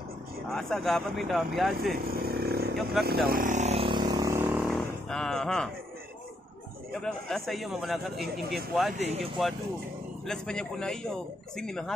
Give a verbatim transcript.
Asa gapa minta ambiaje. Yo crackdown. Aha. Yo sasa hiyo mambo na ingekuaje ingekuwa tu. Let's fanya kuna hiyo sini